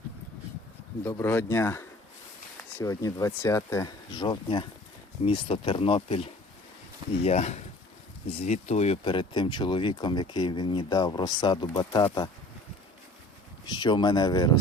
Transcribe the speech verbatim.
Доброго дня! Сьогодні двадцяте жовтня, місто Тернопіль. І я звітую перед тим чоловіком, який мені дав розсаду батата, що в мене виросло.